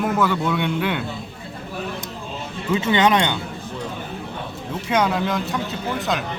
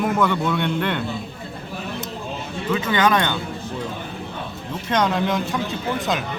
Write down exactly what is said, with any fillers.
먹어봐서 모르겠는데 둘 중에 하나야. 뭐야? 육회 하나면 참치 볼살.